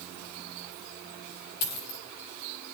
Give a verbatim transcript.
(no speech)